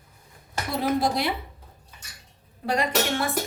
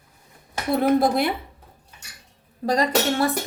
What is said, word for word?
करून बघूया. बघा किती मस्त